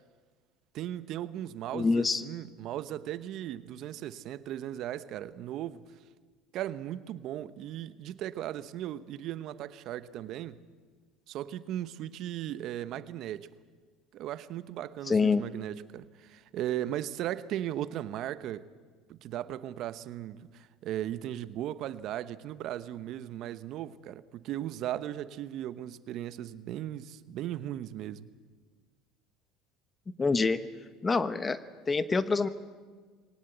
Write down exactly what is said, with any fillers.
Tem, tem alguns mouses Isso. assim, mouses até de duzentos e sessenta, trezentos reais, cara, novo. Cara, muito bom. E de teclado, assim, eu iria num Attack Shark também, só que com um switch é, magnético. Eu acho muito bacana o switch Sim. magnético, cara. É, mas será que tem outra marca que dá pra comprar, assim, é, itens de boa qualidade aqui no Brasil mesmo, mais novo, cara? Porque usado eu já tive algumas experiências bem, bem ruins mesmo. Entendi. Não, é, tem, tem outras